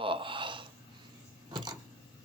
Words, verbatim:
Oh.